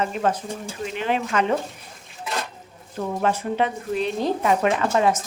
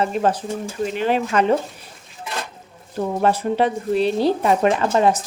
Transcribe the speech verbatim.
আগে বাসন ধুয়ে নেওয়াই ভালো। তো বাসনটা ধুয়ে নিই, তারপরে আবার আসছি।